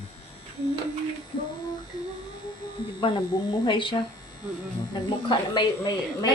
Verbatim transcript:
Di ba, nabumuhay siya. Mm-hmm. Nagmukha, may, may, may